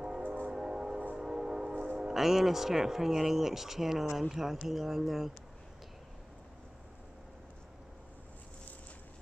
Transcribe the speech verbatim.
I'm gonna start forgetting which channel I'm talking on now.